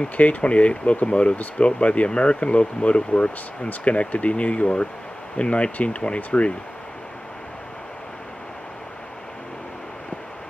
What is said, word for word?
K twenty-eight locomotives built by the American Locomotive Works in Schenectady, New York in nineteen twenty-three.